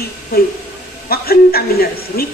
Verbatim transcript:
ꯑꯩꯈꯣꯏ ꯋꯥꯈꯜ ꯇꯥꯃꯤꯟꯅꯔꯁꯤ ꯃꯤ